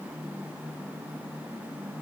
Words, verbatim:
(no speech)